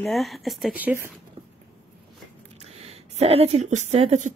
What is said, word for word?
لا أستكشف. سألت الأستاذة